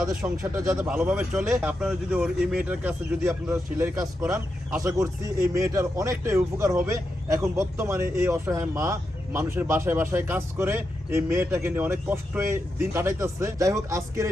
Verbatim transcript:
তাদের সংসারটা যাতে ভালোভাবে চলে। আপনারা যদি ওর এই মেয়েটার কাছে যদি আপনারা সেলাই কাজ করান, আশা করছি এই মেয়েটার অনেকটাই উপকার হবে। এখন বর্তমানে এই অসহায় মা মানুষের বাসায় বাসায় কাজ করে এই মেয়েটাকে নিয়ে অনেক কষ্টে দিন কাটাইতেছে। যাই হোক, আজকের